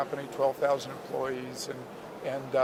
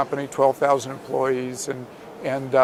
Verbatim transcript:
Company, twelve thousand employees, and, and uh,